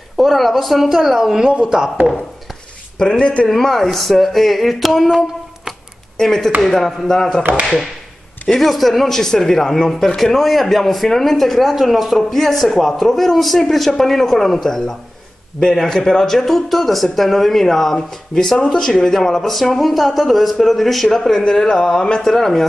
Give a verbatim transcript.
Ora la vostra Nutella ha un nuovo tappo. Prendete il mais e il tonno e metteteli da, da un'altra parte. I wuster non ci serviranno perché noi abbiamo finalmente creato il nostro P S quattro, ovvero un semplice panino con la Nutella. Bene, anche per oggi è tutto. Da settantanovemila vi saluto, ci rivediamo alla prossima puntata dove spero di riuscire a prendere la, a mettere la mia